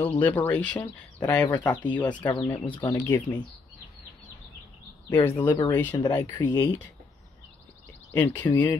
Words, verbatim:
liberation that I ever thought the U S government was going to give me. There's the liberation that I create in community